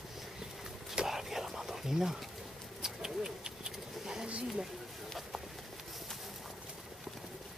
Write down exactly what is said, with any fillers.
Spara via la Madonnina. All'asilo.